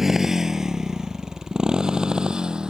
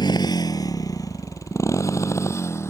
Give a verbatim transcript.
(no speech)